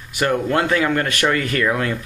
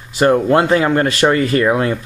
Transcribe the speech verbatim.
So one thing I'm going to show you here, let me